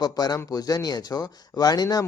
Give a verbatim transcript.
પરમ પૂજનીય છો. વાણીના